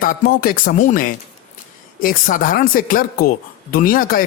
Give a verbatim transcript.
आत्माओं के एक समूह ने एक साधारण से क्लर्क को दुनिया का